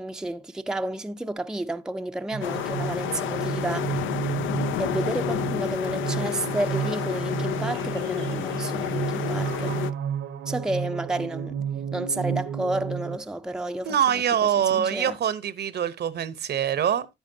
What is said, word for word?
mi ci identificavo, mi sentivo capita un po', quindi per me hanno anche una valenza emotiva. E vedere qualcuno che non è Chester lì con i Linkin Park per me non non sono Linkin Park. So che magari non non sarai d'accordo, non lo so, però io faccio No, fatto io, io sincera. condivido il tuo pensiero